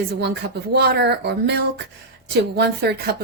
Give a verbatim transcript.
is one cup of water or milk to one third cup of